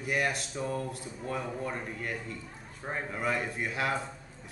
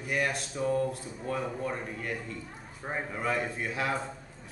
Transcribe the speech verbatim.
gas stoves to boil water to get heat. That's right. All right. If you have